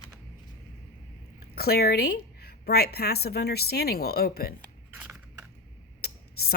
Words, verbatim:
Clarity, bright passive understanding will open.